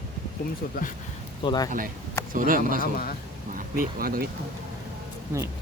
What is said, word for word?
คุ้มสุดละตัวอะไรอันไหนโซเดอร์มาโซนี่วางตรงนี้นี่